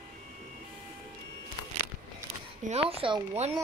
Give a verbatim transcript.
And also, one more